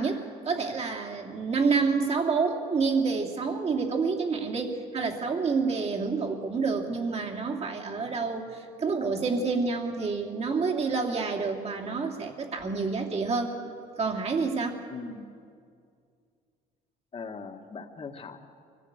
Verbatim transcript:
nhất, có thể là năm năm, sáu bốn, nghiêng về sáu, nghiêng về cống hiến chẳng hạn đi, hay là sáu nghiêng về hưởng thụ cũng được, nhưng mà nó phải ở đâu cái mức độ xem xem nhau thì nó mới đi lâu dài được và nó sẽ có tạo nhiều giá trị hơn. Còn Hải thì sao? À, bản thân Hải